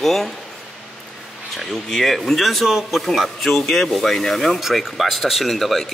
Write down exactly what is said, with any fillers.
자, 여기에 운전석 보통 앞쪽에 뭐가 있냐면 브레이크 마스터 실린더가 있기